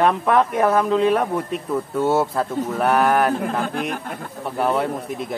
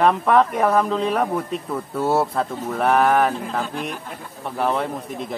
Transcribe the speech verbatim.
Dampak ya alhamdulillah butik tutup satu bulan, tapi pegawai mesti digaji.